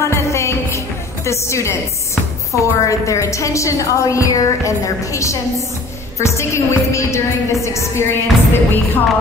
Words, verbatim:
I want to thank the students for their attention all year and their patience, for sticking with me during this experience that we call